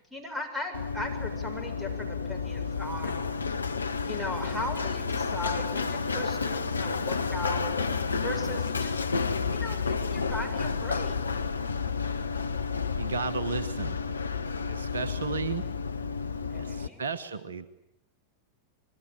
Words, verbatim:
You know, I, I've, I've heard so many different opinions on, you know, how do you decide when your person is going to work out versus just, you know, giving your body a break? You gotta listen, especially, especially